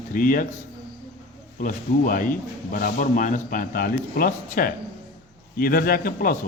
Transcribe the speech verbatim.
three x plus two Y बराबर minus पैंतालीस plus छः, इधर जाके प्लस हो